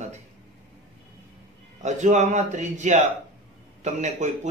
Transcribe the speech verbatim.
નથી. હજુ આમાં ત્રિજ્યા તમને કોઈ